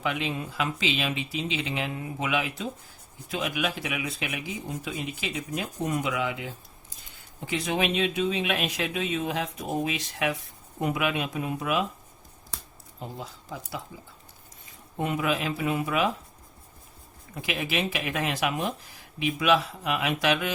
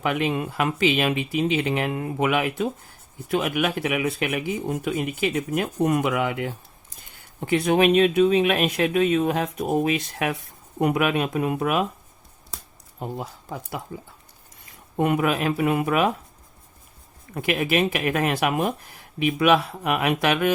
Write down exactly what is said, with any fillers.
paling hampir yang ditindih dengan bola itu, itu adalah, kita lalu sekali lagi untuk indicate dia punya umbra dia. Okay, so when you're doing light and shadow, you have to always have umbra dengan penumbra. Allah, patah pula. Umbra and penumbra. Okay, again kaedah yang sama. Di belah uh, antara